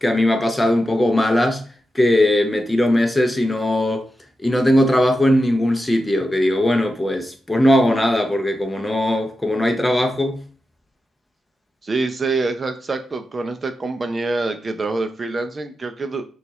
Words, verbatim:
que a mí me ha pasado un poco malas, que me tiro meses y no, y no tengo trabajo en ningún sitio, que digo, bueno, pues, pues no hago nada, porque como no, como no hay trabajo. Sí, sí, es exacto. Con esta compañía que trabajo de freelancing, creo que du-